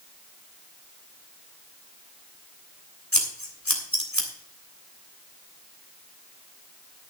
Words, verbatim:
(no speech)